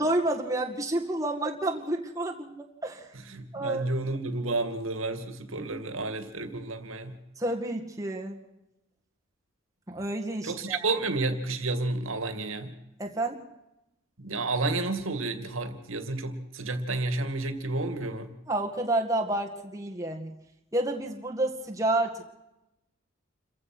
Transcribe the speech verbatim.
Doymadım yani bir şey kullanmaktan bıkmadım mı? Ay, Bence onun da bu bağımlılığı var su sporlarını, aletleri kullanmaya. tabii ki. Öyle Çok işte. sıcak olmuyor mu ya kış yazın Alanya'ya? Efendim? Ya Alanya nasıl oluyor? Ha- Yazın çok sıcaktan yaşanmayacak gibi olmuyor mu? Ha, o kadar da abartı değil yani. Ya da biz burada sıcağı artık